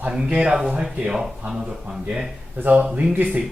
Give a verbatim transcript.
관계라고 할게요. 반어적 관계. 그래서 linguistic,